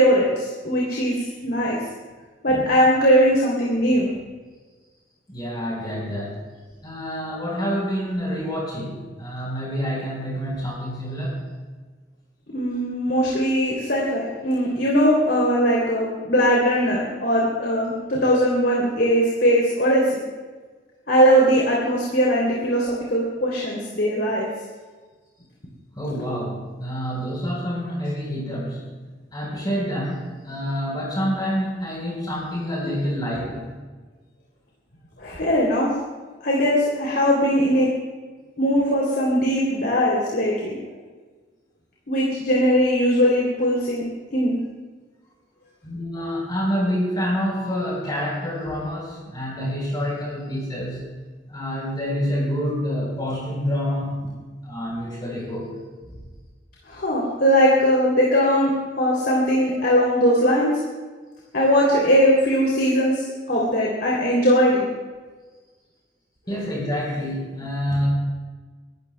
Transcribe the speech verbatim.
favorites, which is nice. But I am craving something new. Yeah, I get that. Uh, what have you been rewatching? Uh, maybe I can recommend something similar. Mm, mostly sci-fi. Mm, you know, uh, like uh, Blade Runner or uh, two thousand one A Space Odyssey. I love the atmosphere and the philosophical questions they raise. Oh wow, uh, those are some heavy hitters. I appreciate them, uh, but sometimes I need something a little lighter. Fair enough. I guess I have been in a mood for some deep dives lately. Which genre usually pulls in, in. Mm, uh, I'm a big fan of uh, character dramas and uh, historical pieces. Uh, if there is a good uh, costume drama, I'm usually hooked. Huh, like uh, The Crown or something along those lines. I watched a few seasons of that and enjoyed it. Yes, exactly. Uh,